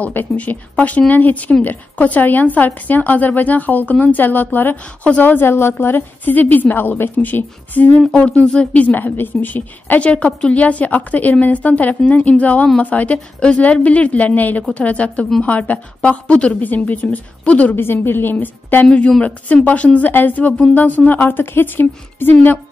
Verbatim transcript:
olub etmişik. Paşinyan heç kimdir. Koçaryan, Sarkisyan, Azərbaycan xalqının cəlladları, Xocalı cəlladları, sizi biz məğlub etmişik. Sizin ordunuzu biz məhv etmişik. Əgər kapitulyasiya aktı Ermənistan tərəfindən imzalanmasaydı, özləri bilirdilər nə ilə qutaracaqdı bu müharibə. Bax, budur bizim gücümüz, budur bizim birliyimiz. Dəmir yumruq sizin başınızı əzdi və bundan sonra artıq heç kim bizim nə